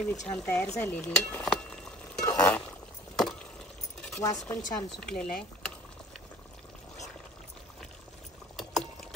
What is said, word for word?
Gravy छान तयार झालेली आहे, वास पण छान सुटलेला आहे।